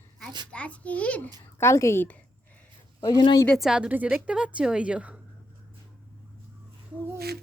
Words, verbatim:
আজকে ঈদ, কালকে ঈদ, ওই জন্য ঈদের চাঁদ উঠেছে দেখতে পাচ্ছ ওই যে।